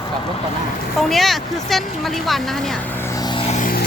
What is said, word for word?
ขับรถต่อหน้าตรงเนี้ยคือเส้นมะลิวันนะคะเนี่ย